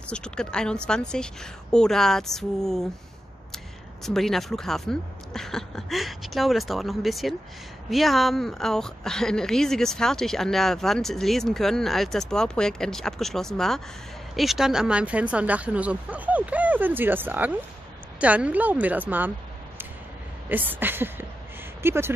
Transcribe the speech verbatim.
zu Stuttgart einundzwanzig oder zu, zum Berliner Flughafen. Ich glaube, das dauert noch ein bisschen. Wir haben auch ein riesiges Fertig an der Wand lesen können, als das Bauprojekt endlich abgeschlossen war. Ich stand an meinem Fenster und dachte nur so, okay, wenn Sie das sagen, dann glauben wir das mal. Es gibt natürlich